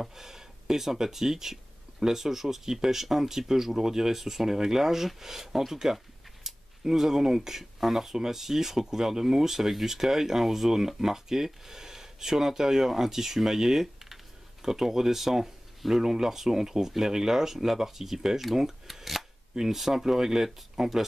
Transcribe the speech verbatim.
est sympathique. La seule chose qui pêche un petit peu, je vous le redirai, ce sont les réglages. En tout cas, nous avons donc un arceau massif recouvert de mousse avec du sky, un ozone marqué. Sur l'intérieur, un tissu maillé. Quand on redescend le long de l'arceau, on trouve les réglages, la partie qui pêche. Donc, une simple réglette en plastique.